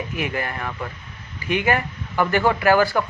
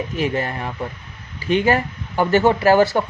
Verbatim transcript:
ये गया यहाँ पर, ठीक है। अब देखो ट्रैवर्स का